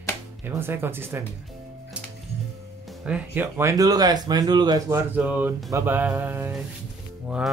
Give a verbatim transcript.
Emang saya konsisten ya. Eh, yuk main dulu guys, main dulu guys Warzone. Bye bye. Wow.